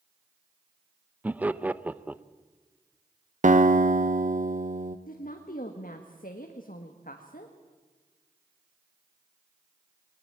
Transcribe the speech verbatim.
Did not the old man say it was only gossip?